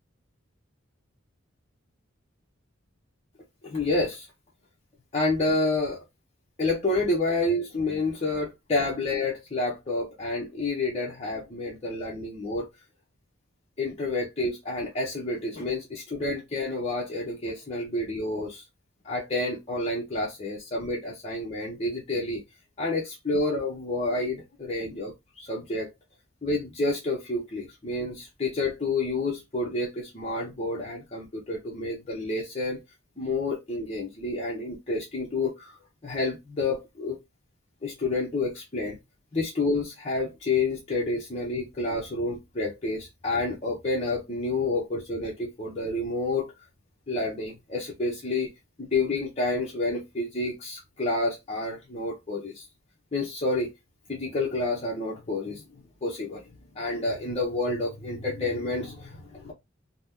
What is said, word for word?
Yes, and uh, electronic device means uh, tablets, laptop, and e-reader have made the learning more interactive and accessibility. Means student can watch educational videos, attend online classes, submit assignment digitally, and explore a wide range of subjects with just a few clicks. Means teacher to use project smart board and computer to make the lesson more engaging and interesting to help the uh, student to explain. These tools have changed traditionally classroom practice and open up new opportunity for the remote learning, especially during times when physics class are not possible. Means sorry, physical class are not possi- possible. And uh, in the world of entertainments,